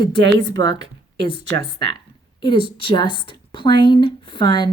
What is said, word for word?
Today's book is just that. It is just plain fun